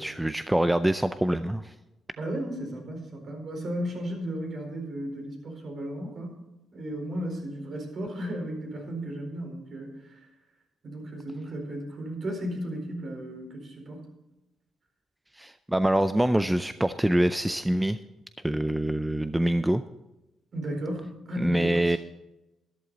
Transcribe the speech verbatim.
Tu, tu peux regarder sans problème. Ah ouais, non, c'est sympa, c'est sympa. Bah, ça va me changer de regarder de, de l'e-sport sur Valorant, quoi. Et au moins, là, c'est du vrai sport avec des personnes que j'aime bien. Donc, euh, donc, euh, donc, ça peut être cool. Toi, c'est qui ton équipe, là, euh, que tu supportes? Bah, malheureusement, moi, je supportais le F C Simi de Domingo. D'accord. Mais